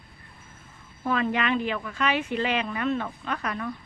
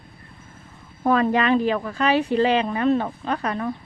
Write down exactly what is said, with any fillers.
ห่อนยางเดียวกับไข่สีแรงน้ำหนกเนาะค่ะเนาะ